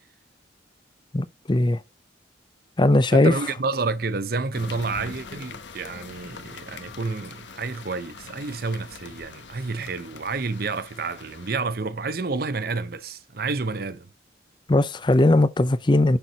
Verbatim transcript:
إيه، انا انت من وجهة شايف. نظرك كده ازاي ممكن نطلع عيل يعني يعني يكون عيل كويس، عيل سوي نفسيا، عيل حلو، عيل بيعرف يتعلم، بيعرف يروح، عايزينه والله بني ادم، بس انا عايزه بني ادم. بص، خلينا متفقين